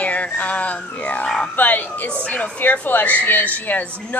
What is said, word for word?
here. Um, yeah. But as you know, fearful as she is, she has no